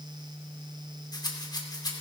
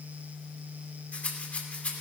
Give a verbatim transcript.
(no speech)